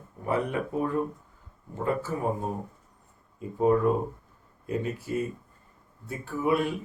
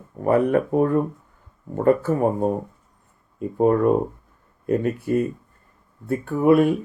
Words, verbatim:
വല്ലപ്പോഴും മുടക്കം വന്നു. ഇപ്പോഴോ എനിക്ക് ദിക്കുകളിൽ